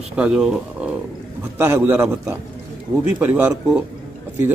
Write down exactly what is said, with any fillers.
उसका जो भत्ता है, गुजारा भत्ता, वो भी परिवार को